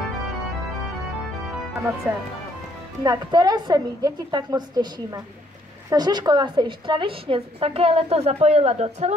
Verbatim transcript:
Vánoce, na které se my děti tak moc těšíme. Naše škola se již tradičně také letos zapojila do celou